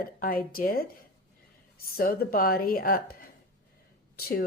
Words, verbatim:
I did sew the body up to